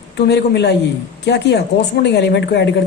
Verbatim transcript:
तो मेरे को मिला ये, क्या किया, कॉरस्पॉन्डिंग एलिमेंट को ऐड कर